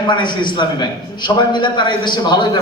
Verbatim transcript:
বানাইছে ইসলামী ব্যাংক, সবাই মিলে তারা এই দেশে ভালোই